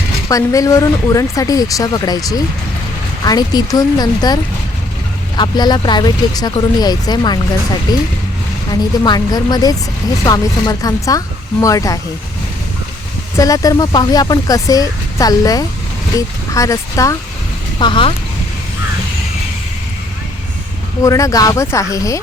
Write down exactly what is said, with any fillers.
पनवेलवरून उरणसाठी रिक्षा पकडायची आणि तिथून नंतर आपल्याला प्रायव्हेट रिक्षा करून यायचं आहे माणगरसाठी. आणि ते माणगरमध्येच हे स्वामी समर्थांचा मठ आहे. चला तर मग पाहूया आपण कसे चाललो आहे. हा रस्ता पहा, पूर्ण गावच आहे हे.